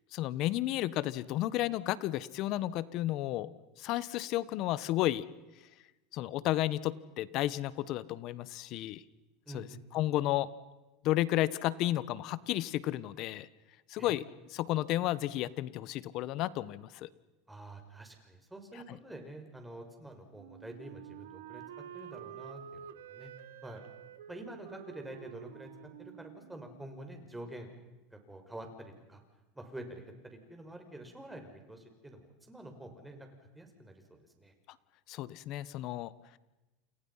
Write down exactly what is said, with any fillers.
その目に見える形でどのぐらいの額が必要なのかっていうのを算出しておくのはすごい、そのお互いにとって大事なことだと思いますし、そうです。うんうん。今後のどれくらい使っていいのかもはっきりしてくるので、すごいええ。そこの点はぜひやってみて欲しいところだなと思います。ああ、確かにそうするいや、なにことでね、あの、妻の方もだいたい今自分どんくらい使ってるんだろうなっていうのとかね、まあ、ま、今の額でだいたいどのくらい使ってるからこそ、ま、今後ね、上限がこう変わったりとか、ま、増えたり減ったりっていうのもあるけど、将来の見通しっていうのも妻の方もね、なんか立てやすくなりそうですね。あ、そうですね。その